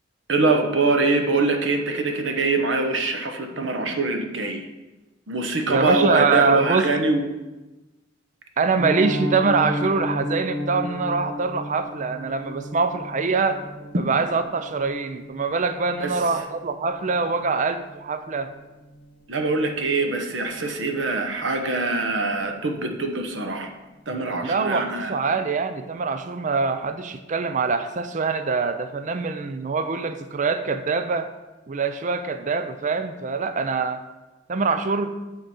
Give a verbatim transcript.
ايه الاخبار؟ ايه بقول لك ايه، انت كده كده جاي معايا وش حفله تامر عاشور الجاي. موسيقى يا بقى واداء باشا بص، واغاني و... انا ماليش في تامر عاشور والحزيني بتاعه ان انا اروح احضر له حفله. انا لما بسمعه في الحقيقه ببقى عايز اقطع شراييني، فما بالك بقى ان انا اروح بس احضر له حفله ووجع قلب في الحفله. لا، بقول لك ايه، بس احساس ايه بقى، حاجه توب التوب بصراحه تامر لا عاشور هو احساسه يعني. عالي، يعني تامر عاشور ما حدش يتكلم على احساسه، يعني ده ده فنان، من هو بيقول لك ذكريات كدابه والاشواق كدابه، فاهم؟ فلا انا تامر عاشور